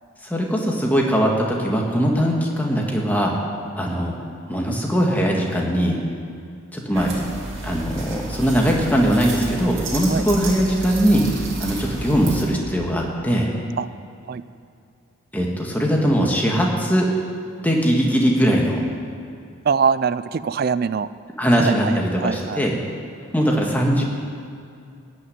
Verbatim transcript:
それこそすごい変わった時は、この短期間だけは、あの、ものすごい早い時間に、ちょっと、まあ、あの、そんな長い期間ではないんですけど、ものすはい。ごい早い時間に、あの、ちょっと業務をする必要があって、あ、はい。えっと、それだともう始発でギリギリぐらいのああ、なるほど、結構早めの時話だった間に、りとかしはいはい。て、もうだからさんじ